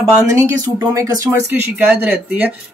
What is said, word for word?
बांधनी के सूटों में कस्टमर्स की शिकायत रहती है